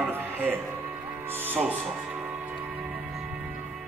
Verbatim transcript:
Hair, so soft.